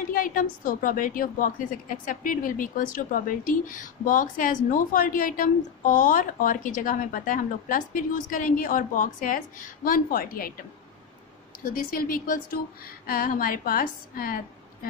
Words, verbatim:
items, so probability of box is accepted will be equals to probability box has no faulty items, और और की जगह हमें पता है हम लोग प्लस फिर यूज़ करेंगे, और box has one faulty item, so this will be equals to uh, हमारे पास uh,